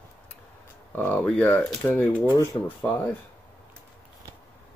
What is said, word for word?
Uh, we got Infinity Wars number five.